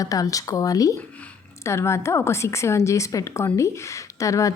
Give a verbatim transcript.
తాల్చుకోవాలి. తర్వాత ఒక six seven చేసి పెట్టుకోండి. తర్వాత